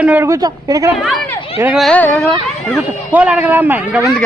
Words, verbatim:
నువ్వు ఎడుగుతావు ఎడకరా ఎడకరా ఎడకరా ఎడుగుతావు పోలు అడగరా అమ్మాయి ఇంకా ముందుకు